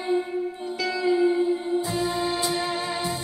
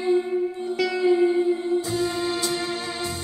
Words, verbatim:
(no speech)